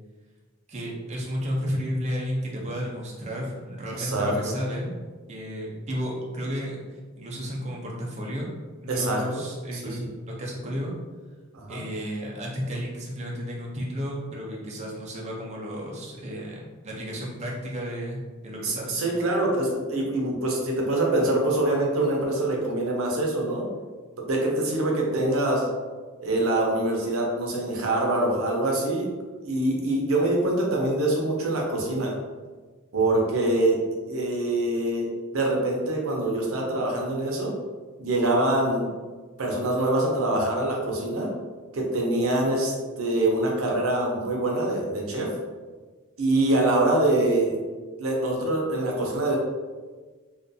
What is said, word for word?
que es mucho más preferible a alguien que te pueda demostrar realmente lo que Exacto, sabe. Eh, tipo, creo que incluso usan como portafolio exacto, los, eh, sí, co- sí. los que hacen código, Ajá. eh, antes que alguien que simplemente tenga un título, pero que quizás no sepa como los, eh, la aplicación práctica de, de lo que S- sabe. Sí, claro, pues, y, y, pues si te puedes a pensar, pues obviamente a una empresa le conviene más eso, ¿no? ¿De qué te sirve que tengas eh, la universidad, no sé, en Harvard o algo así? Y, y yo me di cuenta también de eso mucho en la cocina, porque eh, de repente cuando yo estaba trabajando en eso, llegaban personas nuevas a trabajar a la cocina que tenían este, una carrera muy buena de, de chef y a la hora de, le- nosotros en la cocina